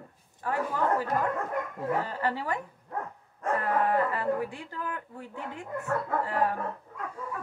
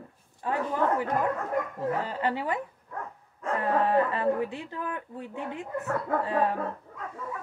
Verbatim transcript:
I work with her uh, anyway, uh, and we did her, we did it. Um,